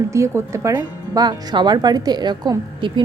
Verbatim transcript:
দিয়ে করতে পারেন বা সবার বাড়িতে এরকম টিফিন